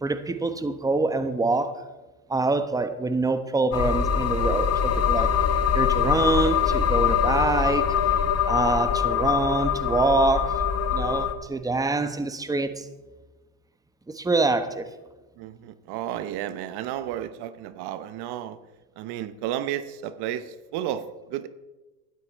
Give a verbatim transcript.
for the people to go and walk out like with no problems in the road. So people like here to run, to go on a bike, uh, to run, to walk, you know, to dance in the streets. It's really active. Hmm. Oh yeah, man. I know what you're talking about. I know. I mean, Colombia is a place full of good